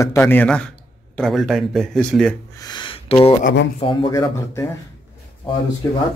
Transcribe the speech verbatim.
लगता नहीं है ना ट्रैवल टाइम पे, इसलिए। तो अब हम फॉर्म वगैरह भरते हैं और उसके बाद